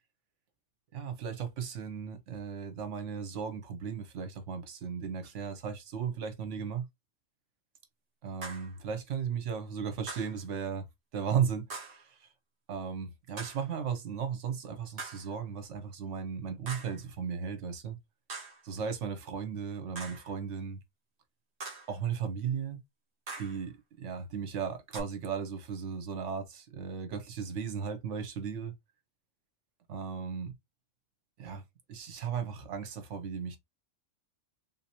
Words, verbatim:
Ja, vielleicht auch bisschen, äh, da meine Sorgen, Probleme vielleicht auch mal 'n bisschen denen erklären. Das habe ich so vielleicht noch nie gemacht. Ähm, vielleicht können sie mich ja sogar verstehen, das wäre der Wahnsinn. Ähm, ja, aber ich mache mir einfach s noch sonst einfach so so Sorgen, was einfach so mein mein Umfeld so von mir hält, weißt du? So sei es meine Freunde oder meine Freundin, auch meine Familie, die ja, die mich ja quasi grade so für so so 'ne Art, äh, göttliches Wesen halten, weil ich studiere. Ähm, ja, ich ich habe einfach Angst davor, wie die mich